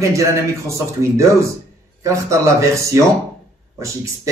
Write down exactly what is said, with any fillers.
كندير انا مايكروسوفت ويندوز كنختار لا فيرسيون واش